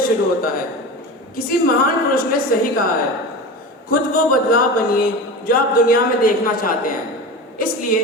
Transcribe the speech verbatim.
शुरू होता है। किसी महान पुरुष ने सही कहा है, खुद वो बदलाव बनिए जो आप दुनिया में देखना चाहते हैं। इसलिए